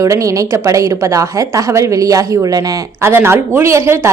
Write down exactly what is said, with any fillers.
உடன் இணைக்கப்பட இருப்பதாக தகவல் வெளியாகியுள்ளன. அதனால் ஊழியர்கள்